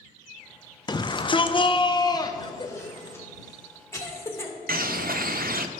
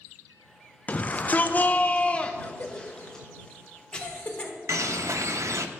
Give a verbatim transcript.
To war!